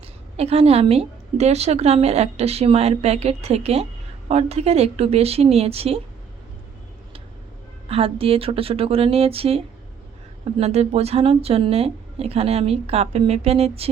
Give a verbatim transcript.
এখানে আমি দেড়শো গ্রামের একটা সিমাইয়ের প্যাকেট থেকে অর্ধেকের একটু বেশি নিয়েছি, হাত দিয়ে ছোট ছোট করে নিয়েছি। আপনাদের বোঝানোর জন্যে এখানে আমি কাপে মেপে নিচ্ছি।